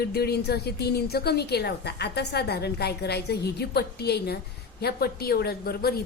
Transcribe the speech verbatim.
दीड इंच असे तीन इंच कमी केला होता. आता साधारण काय करायचं, ही जी पट्टी आहे ना, ह्या पट्टी एवढ्याच बरोबर ही